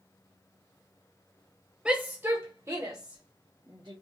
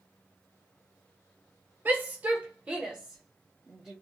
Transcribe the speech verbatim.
Mister Penis.